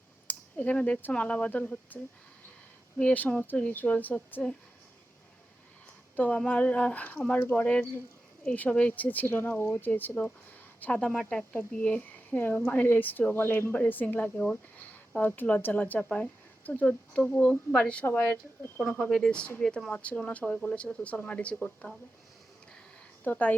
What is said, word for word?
এখানে দেখছো মালা বদল হচ্ছে, বিয়ের সমস্ত রিচুয়ালস হচ্ছে। তো আমার আমার বরের এইসবের ইচ্ছে ছিল না, ও চেয়েছিল সাদামাটা একটা বিয়ে, মানে রেজিস্ট্রিও বলে, এম্বারেসিং লাগে, ওর একটু লজ্জা লজ্জা পায়। তো তবুও বাড়ির সবাইয়ের কোনোভাবে রেজিস্ট্রি বিয়েতে মত ছিল না, সবাই বলেছিল সোশ্যাল ম্যারেজই করতে হবে। তো তাই